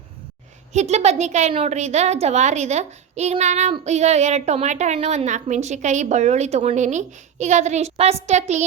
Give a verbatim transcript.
ಹಿತ್ಲು ಬದ್ನಿಕಾಯಿ ನೋಡ್ರಿ, ಇದು ಜವಾರಿ ಇದು. ಈಗ ನಾನು ಈಗ ಎರಡು ಟೊಮ್ಯಾಟೊ ಹಣ್ಣು, ಒಂದು ನಾಲ್ಕು ಮೆಣ್ಸಿನ್ಕಾಯಿ, ಬೆಳ್ಳುಳ್ಳಿ ತೊಗೊಂಡೇನಿ. ಈಗ ಅದ್ರ ಫಸ್ಟ್ ಕ್ಲೀನ್